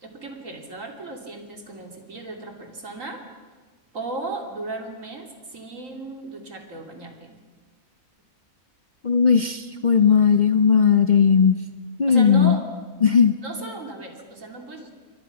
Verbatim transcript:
¿Qué prefieres? ¿Lavarte los dientes con el cepillo de otra persona o durar un mes sin ducharte o bañarte? Uy, hijo de madre, hijo de madre. O sea, Hmm. no, no solo una vez, o sea, no puedes